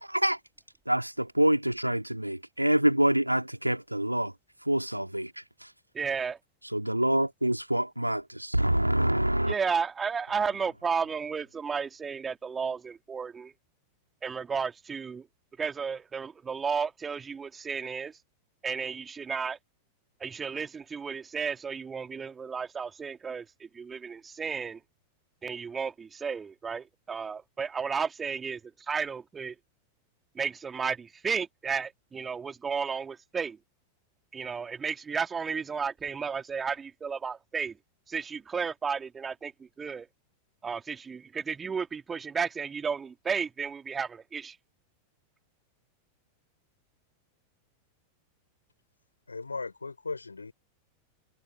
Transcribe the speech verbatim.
That's the point they're trying to make. Everybody had to keep the law for salvation. Yeah. So the law is what matters. Yeah, I, I have no problem with somebody saying that the law is important in regards to, because uh, the the law tells you what sin is, and then you should not, you should listen to what it says so you won't be living a lifestyle of sin, because if you're living in sin, then you won't be saved, right? Uh, but what I'm saying is the title could make somebody think that, you know, what's going on with faith. You know, it makes me, that's the only reason why I came up. I said, how do you feel about faith? Since you clarified it, then I think we could. Uh, since you, because if you would be pushing back saying you don't need faith, then we'd be having an issue. Hey, Mark, quick question. Do you,